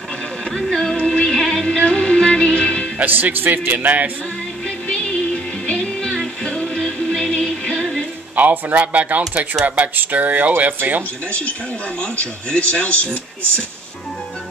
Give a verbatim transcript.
I know we had no money. That's six fifty a national. Off and right back on, takes you right back to stereo F M. And that's just kind of our mantra, and it sounds.